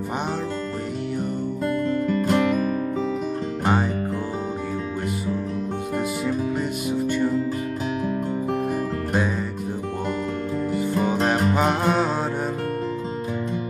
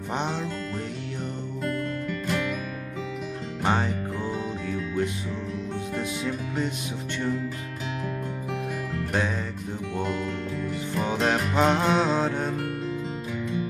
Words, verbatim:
far away, oh. Michael, he whistles the simplest of tunes and begs the wolves for their pardon.